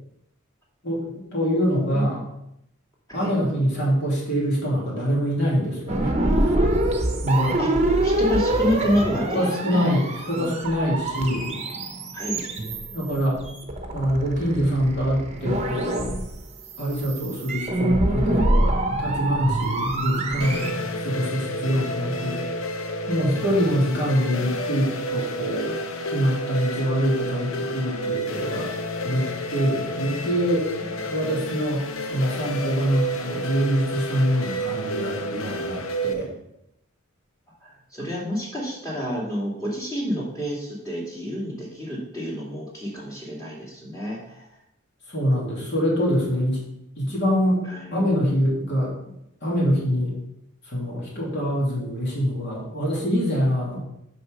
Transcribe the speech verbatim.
と、というのが、雨の日に散歩している人なんか誰もいないんですよね。で、人が少なくなるわけですね。人が少ないし、はい、だからあのご近所さんと会って挨拶をする必要もなく、立ち話に時間を過ごす必要もなく、もう一人の時間でゆっくりと決まった道を歩いて散歩するっていうことができて、で、私のその散歩が充実したものに感じられるようになって。それはもしかしたらあのご自身のペースで自由にできるっていうのも大きいかもしれないですね。そうなんです。それとですね、一番雨の日が雨の日にその人と会わずに嬉しいのが、私以前あの